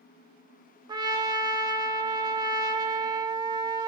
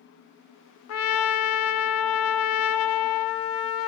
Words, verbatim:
(no speech)